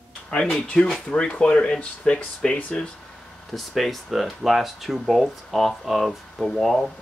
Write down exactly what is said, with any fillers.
I need two three quarter inch thick spacers to space the last two bolts off of the wall